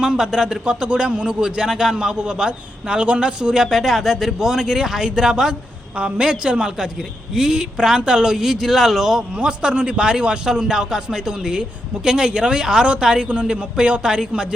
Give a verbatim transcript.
భద్రాద్రి కొత్తగూడెం మునుగు జనగాన్ మహబూబాబాద్ నల్గొండ సూర్యాపేట యాదాద్రి భువనగిరి హైదరాబాద్ మేడ్చల్ మల్కాజ్గిరి ఈ ప్రాంతాల్లో ఈ జిల్లాల్లో మోస్తరు నుండి భారీ వర్షాలు ఉండే అవకాశం అయితే ఉంది. ముఖ్యంగా ఇరవై ఆరో తారీఖు నుండి ముప్పైవ తారీఖు మధ్య